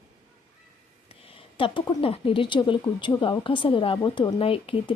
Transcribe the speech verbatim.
తప్పకుండా నిరుద్యోగులకు ఉద్యోగ అవకాశాలు రాబోతూ ఉన్నాయి. కీర్తి